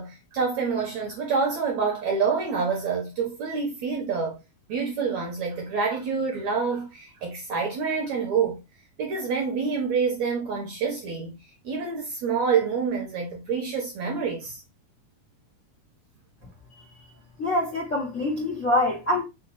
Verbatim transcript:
tough emotions, but also about allowing ourselves to fully feel the beautiful ones like the gratitude, love, excitement, and hope. Because when we embrace them consciously, even the small moments like the precious memories. Yes, you're completely right. And